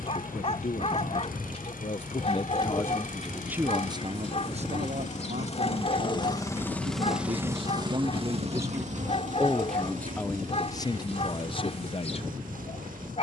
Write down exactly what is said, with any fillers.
what they're doing. Well, it's putting it hard into the chew on the stand. The start off the business, long to leave the district, all accounts owing seventy by a certain date.